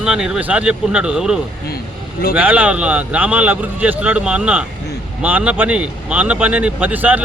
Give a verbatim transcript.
అన్న ఇరవై సార్లు చెప్పుకుంటున్నాడు ఎవరు వేళ గ్రామాలను అభివృద్ధి చేస్తున్నాడు మా అన్న మా అన్న పని మా అన్న పని అని పది సార్లు